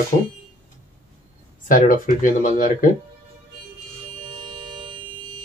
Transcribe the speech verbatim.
இருக்கும். சாரியோட full view இந்த மாதிரி தான் இருக்குது.